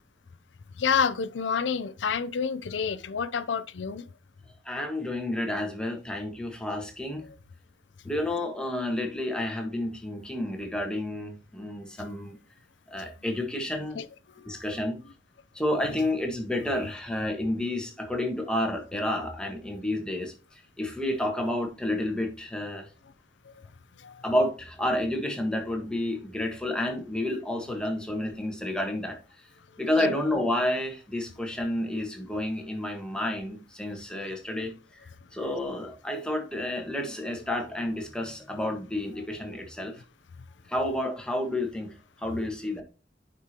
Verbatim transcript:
Yeah, good morning. I'm doing great. What about you? I'm doing great as well. Thank you for asking. Do you know, uh, lately I have been thinking regarding mm, some uh, education discussion. So I think it's better uh, in these, according to our era and in these days, if we talk about a little bit uh, about our education, that would be grateful, and we will also learn so many things regarding that. Because I Yeah. don't know why this question is going in my mind since uh, yesterday. So I thought uh, let's uh, start and discuss about the education itself. How about how do you think? How do you see that?